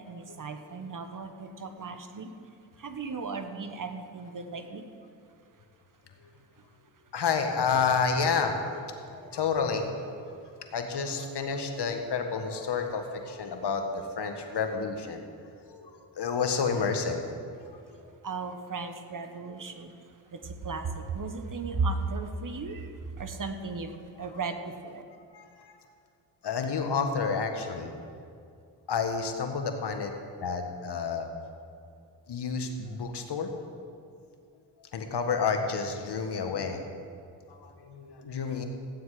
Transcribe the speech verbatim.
any sci-fi novel I picked up last week? Have you uh, read anything good lately? Hi, uh, yeah, totally. I just finished the incredible historical fiction about the French Revolution. It was so immersive. Oh, French Revolution. That's a classic. Was it a new author for you, or something you've uh, read before? A new author, actually. I stumbled upon it at a used bookstore, and the cover art just drew me away. Drew me